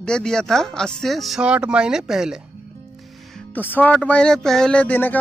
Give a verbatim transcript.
दे दिया था आज से सौ आठ महीने पहले। तो सौ आठ महीने पहले देने का